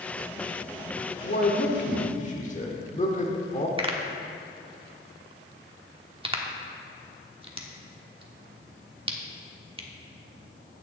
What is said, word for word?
"Why, look, Evie," she said, "look at all..."